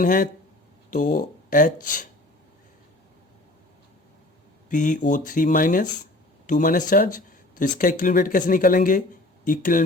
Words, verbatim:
है तो H P O three minus two minus charge, तो इसका इक्विवेलेंट वेट कैसे निकालेंगे, इक्विवेलेंट